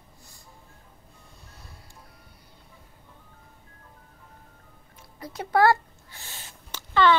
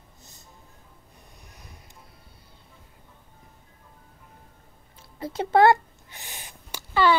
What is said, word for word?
Cepat.